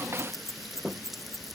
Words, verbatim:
(no speech)